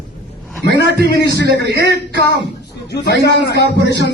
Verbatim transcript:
minority ministry लेकर एक काम फाइनेंस कॉर्पोरेशन